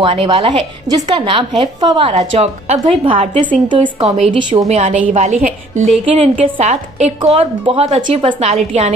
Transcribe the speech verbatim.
आने वाला है जिसका नाम है फवारा चौक। अब भाई भारती सिंह तो इस कॉमेडी शो में आने ही वाली है, लेकिन इनके साथ एक और बहुत अच्छी पर्सनालिटी आने